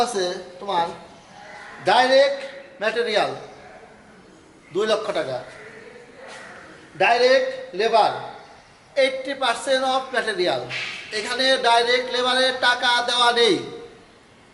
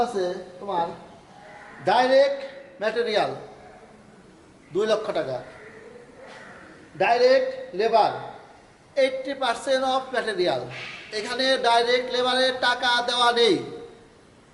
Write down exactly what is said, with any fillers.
আছে তোমার direct material দুই লক্ষ টাকা, direct labour eighty percent of material. এখানে ডাইরেক্ট লেবারের টাকা দেওয়া নেই,